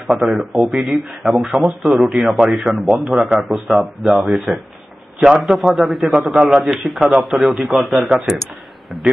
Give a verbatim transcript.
হাসপাতালের ওপিডি এবং সমস্ত রুটিন অপারেশন বন্ধ রাখার প্রস্তাব দেওয়া হয়েছে। চার দফা দাবিতে গতকাল রাজ্যের শিক্ষা দপ্তরের অধিকর্তার কাছে